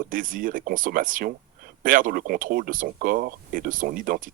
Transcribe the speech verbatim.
désir et consommation, perdre le contrôle de son corps et de son identité.